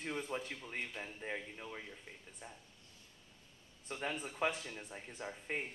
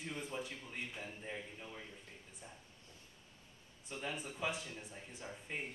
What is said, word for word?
two is what you believe, then there you know where your faith is at. So then the question is like, is our faith